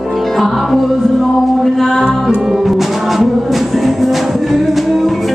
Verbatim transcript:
I was alone and I know I was single too.